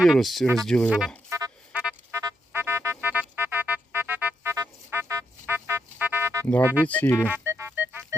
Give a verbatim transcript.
роз, розділила. Да, дві цілі.